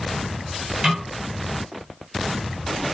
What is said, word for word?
(no speech)